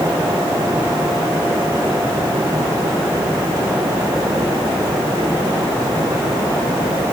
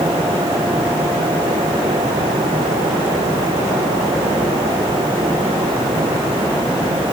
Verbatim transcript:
(no speech)